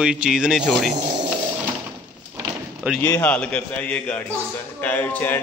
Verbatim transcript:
कोई चीज़ नहीं छोड़ी। और ये हाल करता है ये गाड़ियों का, टायर शायर